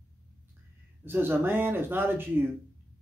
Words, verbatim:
It says, a man is not a Jew